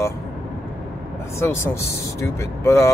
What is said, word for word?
Uh, so so stupid, but uh.